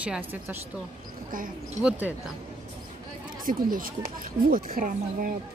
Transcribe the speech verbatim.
Часть это что? Какая? Вот это. Секундочку. Вот храмовая